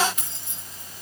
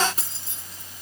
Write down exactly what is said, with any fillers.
(no speech)